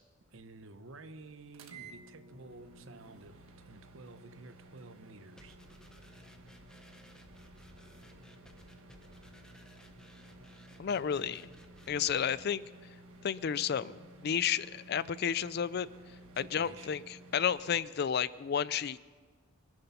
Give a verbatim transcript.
In the rain, detectable sound at twelve, we can hear twelve meters. I'm not really, like I said, I think think there's some niche applications of it. I don't think I don't think the like one sheet